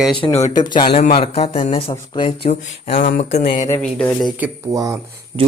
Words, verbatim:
ശേഷം YouTube channel മറക്കാതെ തന്നെ സബ്സ്ക്രൈബ് ചെയ്യൂ. എന്നാൽ നമുക്ക് നേരെ വീഡിയോയിലേക്ക് പോവാം.